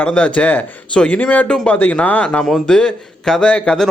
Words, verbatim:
நடந்தாச்சே. So இனிமேட்டும் பார்த்தீங்கன்னா நம்ம வந்து கதை கதை